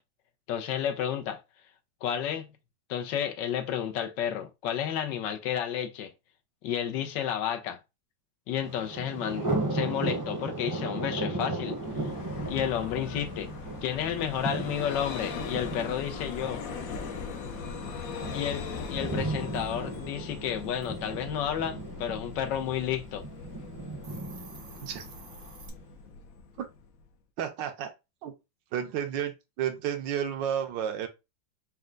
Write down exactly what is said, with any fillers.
Entonces él le pregunta, ¿cuál es? Entonces él le pregunta al perro, ¿cuál es el animal que da leche? Y él dice la vaca. Y entonces el man se molestó porque dice, hombre, eso es fácil. Y el hombre insiste, ¿quién es el mejor amigo del hombre? Y el perro dice yo. Y el, y el presentador dice que, bueno, tal vez no habla, pero es un perro muy listo. No entendió, no entendió el mapa.